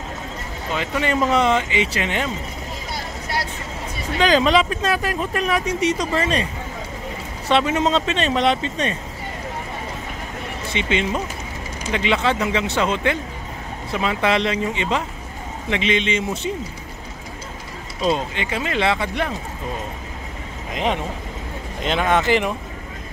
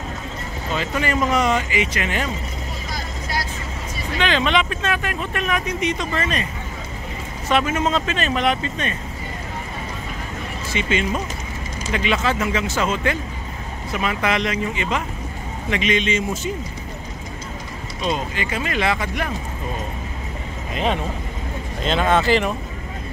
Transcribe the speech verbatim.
Oh, ito na yung mga H and M. Sandali, malapit na natin yung hotel natin dito, Bern eh. Sabi ng mga Pinay, malapit na eh. Sipin mo, naglakad hanggang sa hotel. Samantalang yung iba, naglilimusin. Oh, eh kami, lakad lang. Oh, ayan oh. Ayan ang akin oh.